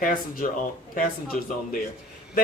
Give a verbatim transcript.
passenger on passengers on there.